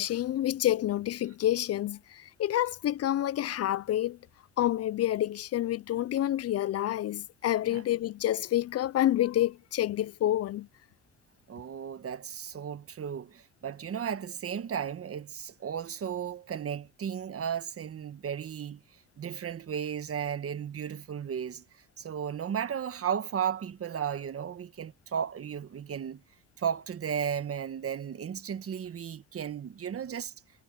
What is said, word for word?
We check notifications. It has become like a habit or maybe addiction we don't even realize. Every day we just wake up and we take check the phone. Oh, that's so true. But you know, at the same time, it's also connecting us in very different ways and in beautiful ways. So no matter how far people are, you know, we can talk you we can talk to them, and then instantly we can, you know, just